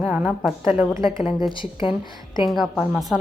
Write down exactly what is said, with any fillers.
ஆனால் பத்தலை உருளைக்கிழங்கு, சிக்கன், தேங்காய் பால், மசாலா